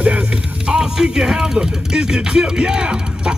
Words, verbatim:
That's all she can handle is the tip, yeah.